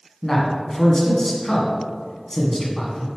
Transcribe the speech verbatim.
Now, for instance, come, said Mister Pocket.